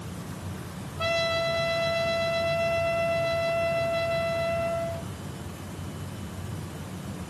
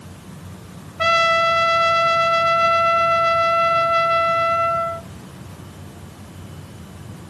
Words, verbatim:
(no speech)